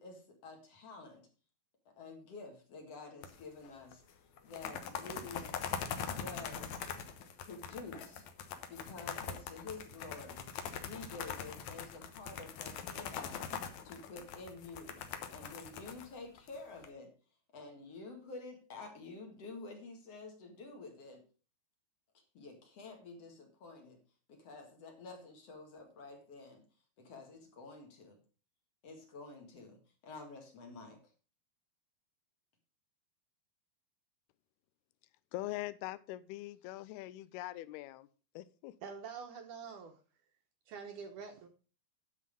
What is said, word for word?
it's a talent, a gift that God has given us that we will produce because it's to His glory. He did it. There's a part of that to put in you. And when you take care of it and you put it out, you do what He says to do with it, you can't be disappointed because that nothing shows up right then, because it's going to. It's going to. And I'll rest my mic. Go ahead, Doctor V. Go ahead. You got it, ma'am. Hello, hello. Trying to get re-